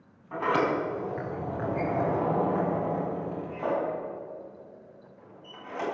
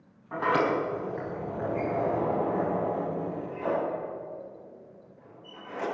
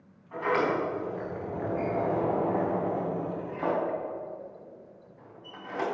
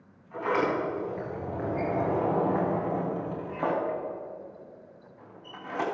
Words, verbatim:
(no speech)